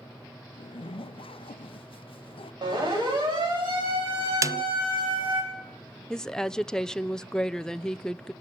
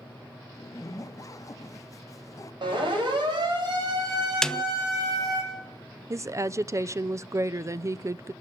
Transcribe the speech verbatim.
His agitation was greater than he could